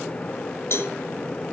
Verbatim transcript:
(no speech)